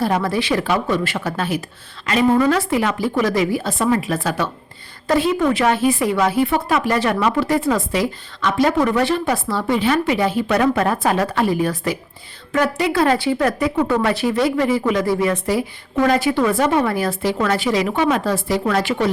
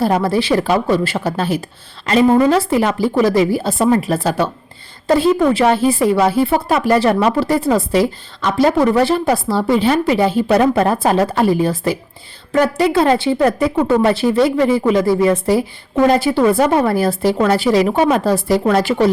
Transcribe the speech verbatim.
घरामध्ये शिरकाव करू शकत नाहीत आणि म्हणूनच तिला आपली कुलदेवी असं म्हटलं जातं। तर ही पूजा, ही सेवा ही फक्त आपल्या जन्मापुरतेच नसते, आपल्या पूर्वजांपासून पिढ्यानपिढ्या ही परंपरा चालत आलेली असते। प्रत्येक घराची, प्रत्येक कुटुंबाची वेगवेगळी कुलदेवी असते। कोणाची तुळजाभवानी असते, कोणाची रेणुका माता असते, कोणाची